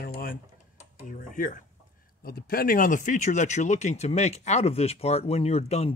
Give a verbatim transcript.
center line is right here. Now, depending on the feature that you're looking to make out of this part when you're done